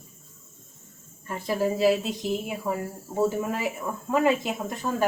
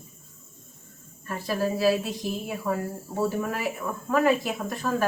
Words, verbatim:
হাঁস চলেন যাই দেখি। এখন বৌদি মনে হয় মনে হয় কি এখন তো সন্ধ্যা